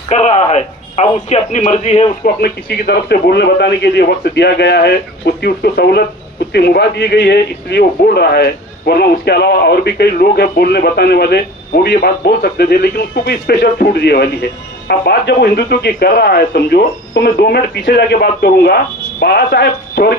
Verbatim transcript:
कर रहा है। अब उसकी अपनी मर्जी है, उसको अपने किसी की तरफ से बोलने बताने के लिए वक्त दिया गया है, उसकी उसको सहूलत उसकी मुबा दी गई है, इसलिए वो बोल रहा है। वरना उसके अलावा और भी कई लोग हैं बोलने बताने वाले, वो भी ये बात बोल सकते थे, लेकिन उसको कोई स्पेशल छूट दिए वाली है। अब बात जब वो हिंदुत्व की कर रहा है समझो, तो मैं दो मिनट पीछे जाके बात करूंगा। बाबा साहेब छोड़